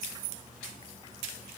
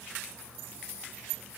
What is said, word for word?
(no speech)